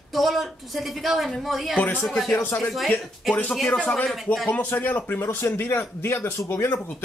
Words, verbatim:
todos los certificados el mismo día. Por eso es que quiero saber, eso es por eso quiero saber cómo serían los primeros cien días, días de su gobierno, porque usted